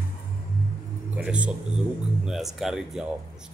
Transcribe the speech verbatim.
Колесо без рук, но я с горы делал.